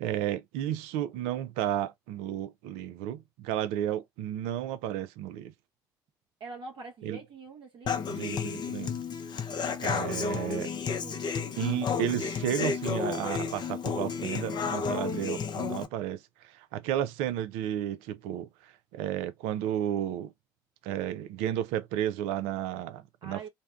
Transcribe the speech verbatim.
É, isso não está no livro. Galadriel não aparece no livro. Ela não aparece de Ele... jeito nenhum nesse livro? É, eles chegam a, a passar por Valfenda, mas Galadriel não aparece. Aquela cena de, tipo, é, quando é, Gandalf é preso lá na, na